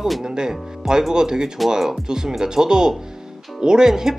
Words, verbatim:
하고 있는데 바이브가 되게 좋아요. 좋습니다. 저도 오랜